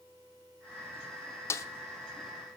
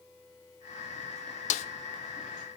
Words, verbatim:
(no speech)